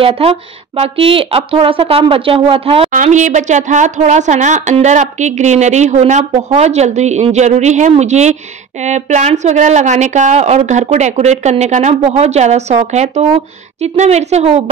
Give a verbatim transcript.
किया था। बाकी अब थोड़ा सा काम बचा हुआ था। काम ये बचा था थोड़ा सा ना अंदर आपकी ग्रीनरी होना बहुत जल्दी जरूरी है। मुझे प्लांट्स वगैरह लगाने का और घर को डेकोरेट करने का ना बहुत ज़्यादा शौक है, तो जितना मेरे से हो